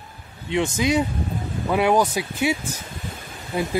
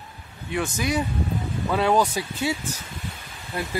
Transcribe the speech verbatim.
You see, when I was a kid and the